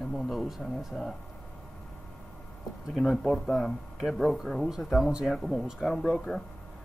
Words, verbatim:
el mundo usan esa. Así que no importa qué broker uses, te vamos a enseñar cómo buscar un broker.